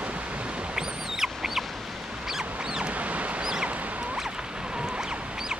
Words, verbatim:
(no speech)